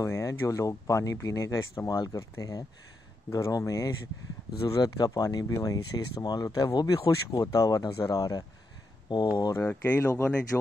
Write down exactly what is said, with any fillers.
हुए हैं जो लोग पानी पीने का इस्तेमाल करते हैं घरों में, ज़रूरत का पानी भी वहीं से इस्तेमाल होता है, वो भी खुश्क होता हुआ नज़र आ रहा है। और कई लोगों ने जो